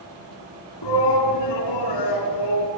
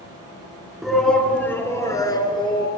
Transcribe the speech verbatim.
(no speech)